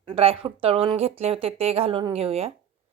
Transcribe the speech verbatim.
Dry fruit तळून घेतले होते ते घालून घेऊया.